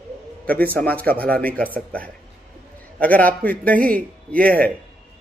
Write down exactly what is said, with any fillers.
कभी समाज का भला नहीं कर सकता है। अगर आपको इतना ही ये है